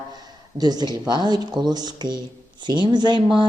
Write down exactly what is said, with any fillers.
дозрівають колоски. Цим займаються